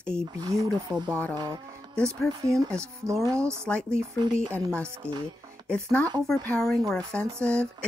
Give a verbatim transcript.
a beautiful bottle. This perfume is floral, slightly fruity, and musky. It's not overpowering or offensive.